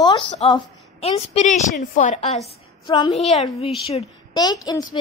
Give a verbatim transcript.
source of inspiration for us. From here we should take inspiration